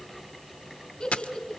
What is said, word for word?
(no speech)